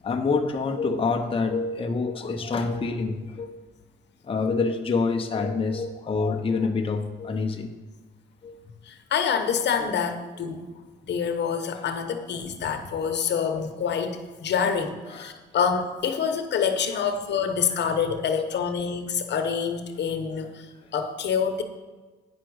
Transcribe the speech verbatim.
I'm more drawn to art that evokes a strong feeling, uh, whether it's joy, sadness, or even a bit of uneasy. I understand that too. There was another piece that was um, quite jarring. Um, it was a collection of uh, discarded electronics arranged in a chaotic